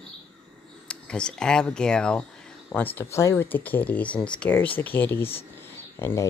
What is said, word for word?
Because Abigail wants to play with the kitties and scares the kitties, and they